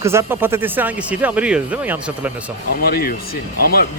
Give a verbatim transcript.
Kızartma patatesi hangisiydi? Amarillo değil mi? Yanlış hatırlamıyorsam. Amarillo, si. Ama